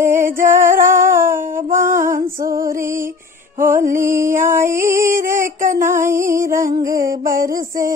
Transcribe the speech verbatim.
जरा बांसुरी होली आई रे कनाई रंग बरसे।